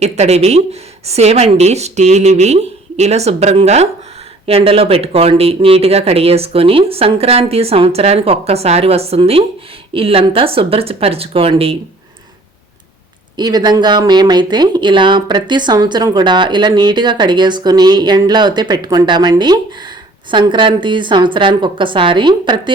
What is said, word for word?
ఇత్తడివి, సేవండి స్టీల్వి ఇలా శుభ్రంగా ఎండలో పెట్టుకోండి. నీట్గా కడిగేసుకొని సంక్రాంతి సంవత్సరానికి ఒక్కసారి వస్తుంది, ఇల్లంతా శుభ్రపరచుకోండి. ఈ విధంగా మేమైతే ఇలా ప్రతి సంవత్సరం కూడా ఇలా నీట్గా కడిగేసుకొని ఎండలో అయితే పెట్టుకుంటామండి. సంక్రాంతి సంవత్సరానికి ఒక్కసారి ప్రతి